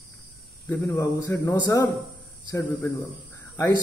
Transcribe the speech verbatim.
Bipin Babu said, "No, sir," said Bipin Babu. I